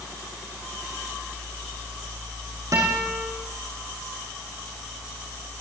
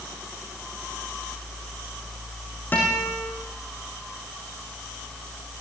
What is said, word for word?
(no speech)